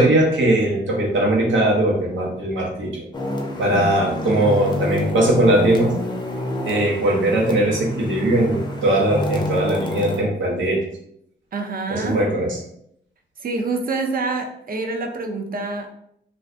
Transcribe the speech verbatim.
Diría que el Capitán América devolvió el, mar- el martillo para, como también pasa con las limas, eh, volver a tener ese equilibrio en toda la, en toda la línea temporal de ellos. No sé cómo Ajá. con eso. Sí, justo esa era la pregunta